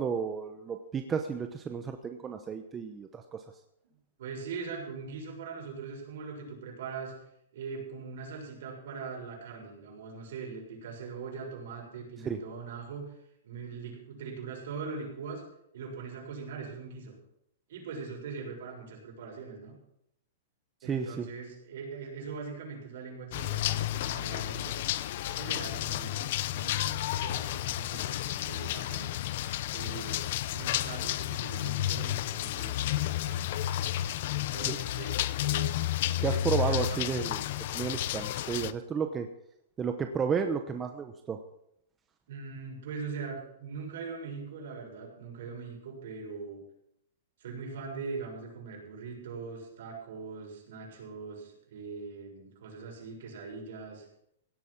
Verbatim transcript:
Lo, lo picas y lo echas en un sartén con aceite y otras cosas. Pues sí, exacto. Un guiso para nosotros es como lo que tú preparas, eh, como una salsita para la carne. Digamos, no sé, le picas cebolla, tomate, Sí. pimentón, ajo, me li- trituras todo, lo licúas y lo pones a cocinar. Eso es un guiso. Y pues eso te sirve para muchas preparaciones, ¿no? Sí, sí. Entonces, e- e- eso básicamente es la lengua chilena. Eh, pues sí, la, la lengua chilena. Entonces, básicamente eh, es una carne que tiene órganos muy, muy deliciosa. ¿Qué has probado así de, de comida mexicana? Que digas, esto es lo que, de lo que probé, lo que más me gustó. Mm, pues, o sea, nunca he ido a México, la verdad, nunca he ido a México, pero soy muy fan de, digamos, de comer burritos, tacos, nachos, eh, cosas así, quesadillas.